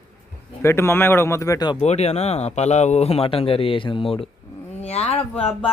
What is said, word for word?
పెట్టు మమ్మాయి కూడా ముద్ద పెట్టు. బోటి అను పలావు మటన్ కర్రీ చేసింది మూడు.